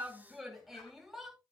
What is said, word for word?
have good aim.